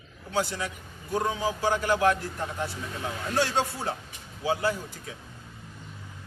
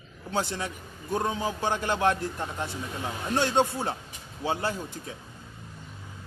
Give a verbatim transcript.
kuma sena gouvernement barakala ba di takata sena kala no ibe fula wallahi o ticket